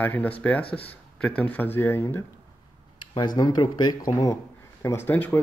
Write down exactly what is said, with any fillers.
a montagem das peças, pretendo fazer ainda, mas não me preocupei, como tem bastante coisa